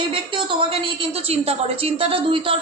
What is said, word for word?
সেই ব্যক্তিও তোমাকে নিয়ে কিন্তু চিন্তা করে, চিন্তাটা দুই তরফ